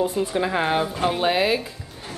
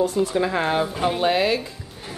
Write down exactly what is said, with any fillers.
Olsen's gonna have a leg